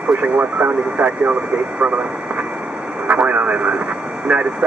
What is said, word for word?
Pushing westbound, you can taxi onto the gate in front of them. twenty-nine, man. United